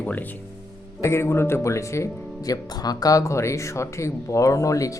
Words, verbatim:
বলেছে। ক্যাটাগরিগুলোতে বলেছে যে ফাঁকা ঘরে সঠিক বর্ণ লিখে